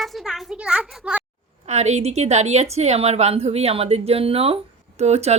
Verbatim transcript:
আর এইদিকে দাঁড়িয়ে আছে আমার বান্ধবী আমাদের জন্য। তো চল